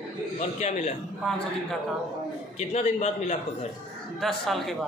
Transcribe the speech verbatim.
और क्या मिला? पाँच सौ दिन का था। कितना दिन बाद मिला आपको घर? दस साल के बाद।